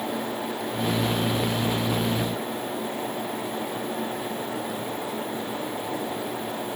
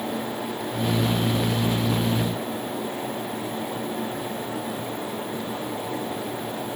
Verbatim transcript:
(no speech)